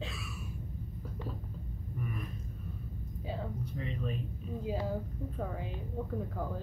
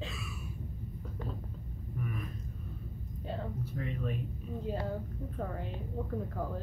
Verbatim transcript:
Mm. Yeah. It's very late. Yeah, it's alright. Welcome to college.